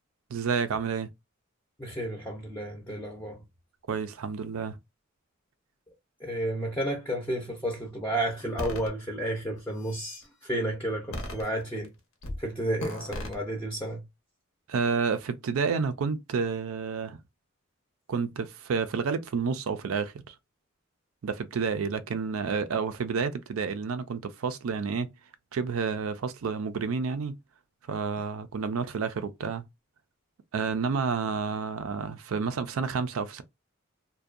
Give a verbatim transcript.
ازيك عامل ايه؟ بخير الحمد لله. انت ايه الاخبار؟ كويس الحمد لله. إيه مكانك كان فين في الفصل؟ بتبقى قاعد في الاول، في الاخر، في النص؟ فينك كده كنت بتبقى قاعد فين؟ في ابتدائي مثلا واعدادي وثانوي؟ آه في ابتدائي انا كنت آه كنت في في الغالب في النص او في الاخر. ده في ابتدائي، لكن آه او في بداية ابتدائي، لان انا كنت في فصل يعني ايه، شبه فصل مجرمين يعني. فكنا بنقعد في الاخر وبتاع. آه انما في مثلا في سنة خمسة او في سنة